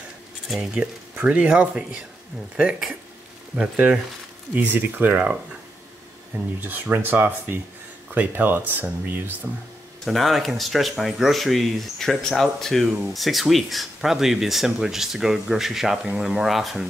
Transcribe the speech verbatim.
They get pretty healthy and thick, but they're easy to clear out. And you just rinse off the clay pellets and reuse them. So now I can stretch my grocery trips out to six weeks. Probably would be simpler just to go grocery shopping a little more often.